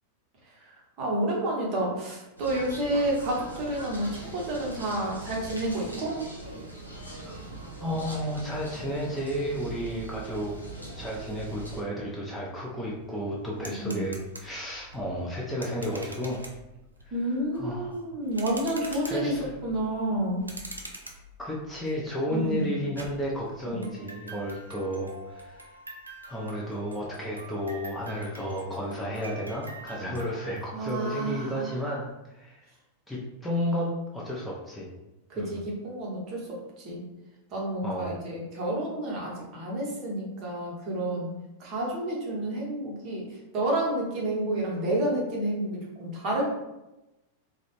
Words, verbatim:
아, 오랜만이다. 너 요새 가족들이나 뭐 친구들은 다 잘 지내고 있고? 어, 잘 지내지. 우리 가족 잘 지내고 있고, 애들도 잘 크고 있고, 또 뱃속에, 음, 어, 셋째가 생겨가지고, 어, 음, 완전 좋은 일 셋, 있었구나. 그치, 좋은 음, 일이긴 한데, 걱정이지. 이걸 또, 아무래도 어떻게 또 하나를 더 건사해야 되나? 가장으로서의 걱정이 생기기도 아, 하지만, 기쁜 건 어쩔 수 없지. 그지, 음, 기쁜 건 어쩔 수 없지. 나는 뭔가 어, 이제 결혼을 아직 안 했으니까 그런 가족이 주는 행복이 너랑 느끼는 행복이랑 내가 느끼는 행복이 조금 다른